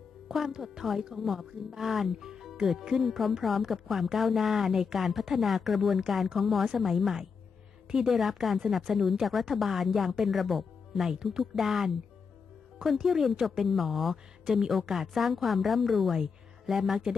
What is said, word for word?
ความถดถอยของหมอพื้นบ้านเกิดขึ้นพร้อมๆกับความก้าวหน้าในการพัฒนากระบวนการของหมอสมัยใหม่ที่ได้รับการสนับสนุนจากรัฐบาลอย่างเป็นระบบในทุกๆด้านคนที่เรียนจบเป็นหมอจะมีโอกาสสร้างความร่ำรวยและมักจะ